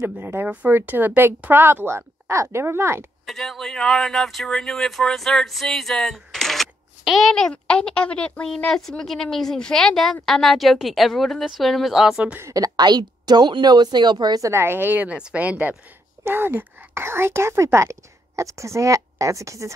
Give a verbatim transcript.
a minute, I referred to the big problem. Oh, never mind. Evidently not enough to renew it for a third season. And, and evidently enough to make an amazing fandom. I'm not joking. Everyone in this fandom is awesome. And I don't know a single person I hate in this fandom. No, no. I like everybody. That's because I, that's because it's